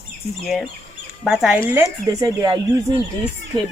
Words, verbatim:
see here, but I learned they said they are using this cable